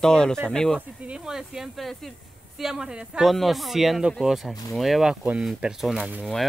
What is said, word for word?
todos los amigos. El positivismo de siempre decir, sí vamos a regresar, conociendo sí vamos a cosas nuevas, con personas nuevas.